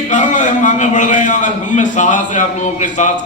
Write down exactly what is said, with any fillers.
हम हमें बढ़ रहे हैं, हम में साहस है आप लोगों के साथ।